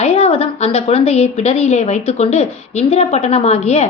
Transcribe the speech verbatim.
ஐராவதம் அந்த குழந்தையை பிடரியிலே வைத்துக்கொண்டு இந்திரபட்டணமாகிய